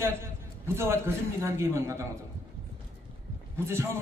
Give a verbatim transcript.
buat buat kesembilan gimana kata kata buat